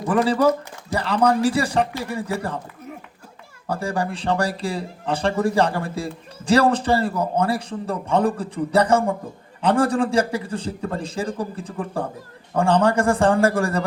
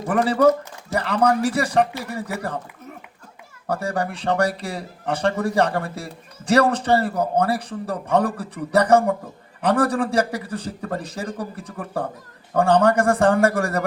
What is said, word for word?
বলে নেব যে আমার নিজের স্বার্থে এখানে যেতে হবে। অতএব আমি সবাইকে আশা করি যে আগামীতে যে অনুষ্ঠানে অনেক সুন্দর ভালো কিছু দেখার মতো, আমিও যেন দু একটা কিছু শিখতে পারি, সেরকম কিছু করতে হবে। কারণ আমার কাছে সারেন্ডার করে যাবে